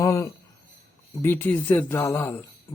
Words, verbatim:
ব্রিটিশদের দালাল